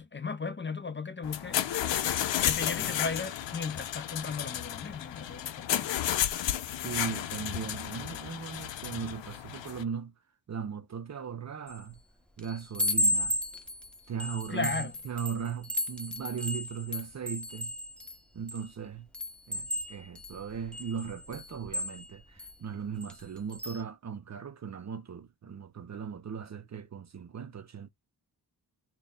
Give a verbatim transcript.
Es más, puedes poner a tu papá que te busque, que te lleve y te traiga mientras estás comprando la movida. Sí, también. Lo que pasa es que por lo menos la moto te ahorra gasolina, te ahorra, claro. te ahorra varios litros de aceite. Entonces, es, es eso, es los repuestos, obviamente. No es lo mismo hacerle un motor a, a un carro que una moto. El motor de la moto lo haces que con cincuenta, ochenta